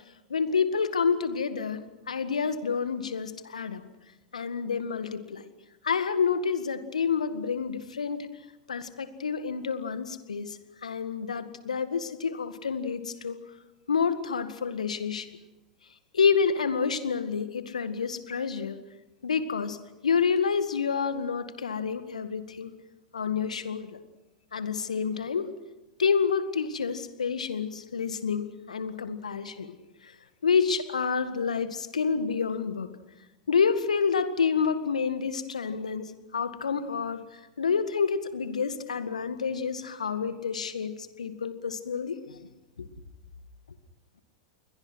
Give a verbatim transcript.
When people come together, ideas don't just add up and they multiply. I have noticed that teamwork brings different perspective into one space and that diversity often leads to more thoughtful decision. Even emotionally, it reduces pressure because you realize you are not carrying everything on your shoulder. At the same time, teamwork teaches patience, listening, and compassion, which are life skills beyond work. Do you feel that teamwork mainly strengthens outcome, or do you think its biggest advantage is how it shapes people personally?